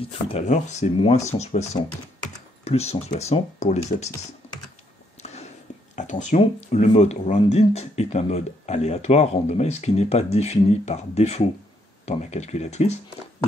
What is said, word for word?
tout à l'heure, c'est moins cent soixante plus cent soixante pour les abscisses. Attention, le mode roundint est un mode aléatoire, randomize, qui n'est pas défini par défaut dans la calculatrice.